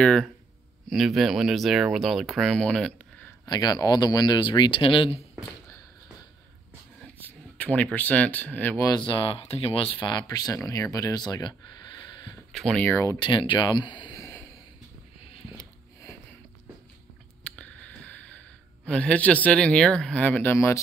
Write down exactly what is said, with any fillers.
Here, new vent windows there with all the chrome on it. I got all the windows re-tinted. twenty percent. It was, uh, I think it was five percent on here, but it was like a twenty year old tint job. But it's just sitting here. I haven't done much